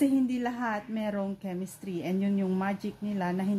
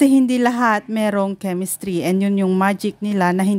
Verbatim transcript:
Kasi hindi lahat merong chemistry, and yun yung magic nila na hindi